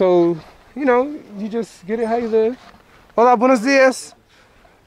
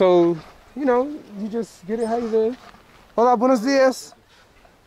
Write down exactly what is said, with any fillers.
So, you know, you just get it how you live. Hola, buenos dias.